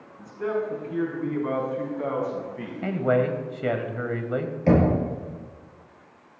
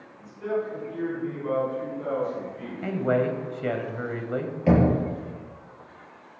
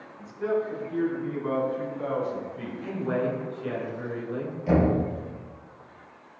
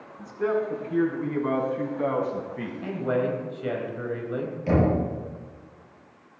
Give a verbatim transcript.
Its depth appeared to be about two thousand feet. Anyway, she added hurriedly,